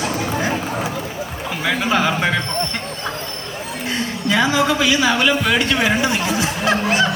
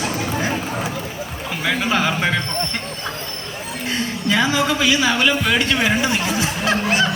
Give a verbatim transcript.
ഞാൻ നോക്കുമ്പോ ഈ നവലം പേടിച്ച് വരേണ്ടി നിൽക്കുന്നു.